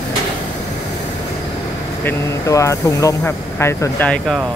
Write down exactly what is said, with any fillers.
เป็นตัวถุงลมครับใครสนใจก็